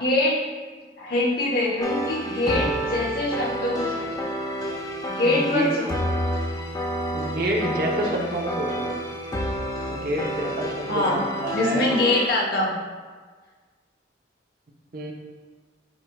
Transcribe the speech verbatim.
Gate hint ही दे रही हूँ कि गेट जैसे शब्दों को सोचो। गेट मत सोचो, गेट जैसे शब्दों को सोचो। गेट जैसा शब्द, हाँ, जिसमें गेट आता हो।